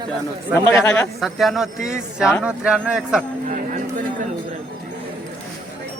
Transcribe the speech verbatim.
Number काय सांगा? सत्त्याण्णव तीस शहाण्णव त्र्याण्णव एकसष्ट.